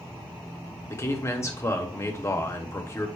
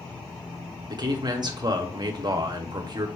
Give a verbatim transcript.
The Cavemen's Club made law and procured